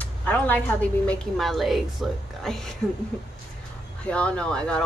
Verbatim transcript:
I don't like how they be making my legs look like y'all know I got